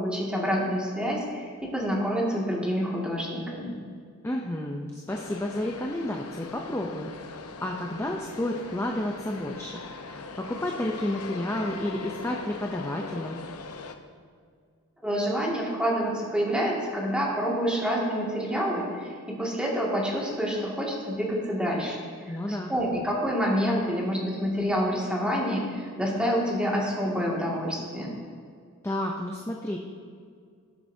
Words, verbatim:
получить обратную связь и познакомиться с другими художниками. Мгм. Спасибо за рекомендации, попробую. А когда стоит вкладываться больше? Покупать дорогие материалы или искать преподавателя? Э, Желание вкладываться появляется, когда пробуешь разные материалы и после этого почувствуешь, что хочется двигаться дальше. Ну да. Вспомни, какой момент или, может быть, материал в рисовании доставил тебе особое удовольствие. Так, ну смотри,